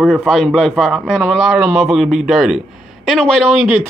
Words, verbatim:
We're here fighting black fight. Man, a lot of them motherfuckers be dirty. Anyway, don't even get